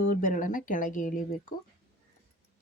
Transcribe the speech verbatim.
ಬೆರಳನ್ನು ಕೆಳಗೆ ಎಳಿಬೇಕು.